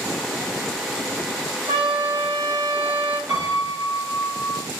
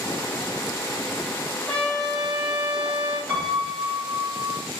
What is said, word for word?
(no speech)